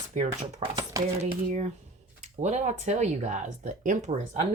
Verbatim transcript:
spiritual prosperity here. What did I tell you guys? The Empress. I knew